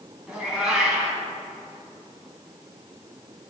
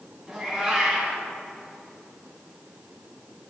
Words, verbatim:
(no speech)